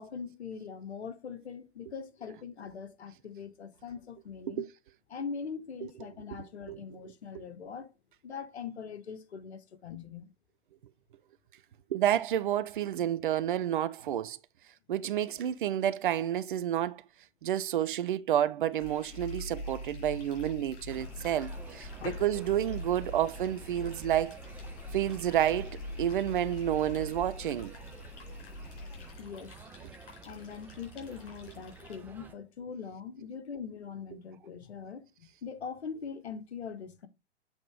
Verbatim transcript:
often feel uh, more fulfilled because helping others activates a sense of meaning, and meaning feels like a natural emotional reward that encourages goodness to continue. That reward feels internal, not forced, which makes me think that kindness is not just socially taught but emotionally supported by human nature itself, because doing good often feels like feels right even when no one is watching. Yes. And when people ignore that feeling for too long due to environmental pressure, they often feel empty or disconnected.